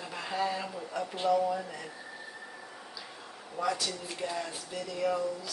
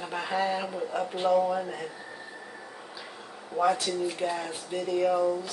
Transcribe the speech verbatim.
behind with uploading and watching you guys' videos.